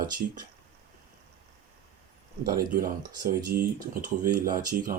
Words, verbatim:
l'article dans les deux langues. Ça veut dire retrouver l'article en